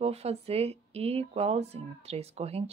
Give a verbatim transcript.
vou fazer igualzinho, três correntinhas.